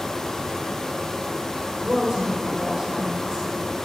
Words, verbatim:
World